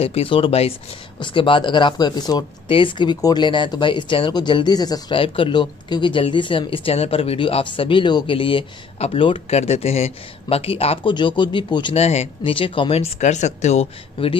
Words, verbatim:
Episode बाईस। उसके बाद अगर आपको एपिसोड तेईस की भी कोड लेना है तो भाई इस चैनल को जल्दी से सब्सक्राइब कर लो, क्योंकि जल्दी से हम इस चैनल पर वीडियो आप सभी लोगों के लिए अपलोड कर देते हैं। बाकी आपको जो कुछ भी पूछना है नीचे कमेंट्स कर सकते हो। वीडियो